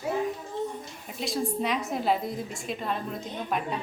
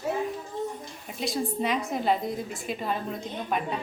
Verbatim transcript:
at least ಒಂದು snacks ಇಲ್ಲ, ಅದು ಇದು ಬಿಸ್ಕೆಟ್ ಹಾಳು ಮುಳು ತಿನ್ನೋ ಪಟ್ಟ